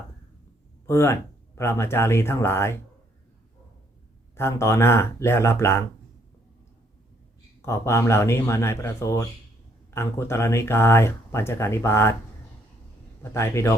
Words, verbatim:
เพื่อนพระมจารีทั้งหลายทั้งต่อหน้าและรับหลังข้อความเหล่านี้มาในพระสูตรอังคุตรนิกายปัญจกนิบาตพระไตรปิฎก